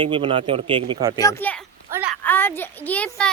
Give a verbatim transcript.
Cake भी बनाते हैं और केक भी खाते हैं। और आज ये